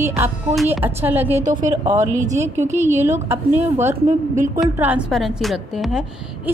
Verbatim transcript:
आपको ये अच्छा लगे तो फिर और लीजिए, क्योंकि ये लोग अपने वर्क में बिल्कुल ट्रांसपेरेंसी रखते हैं।